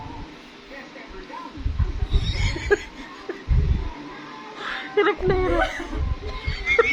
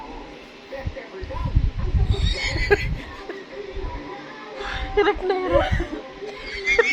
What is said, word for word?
Hirap na hirap.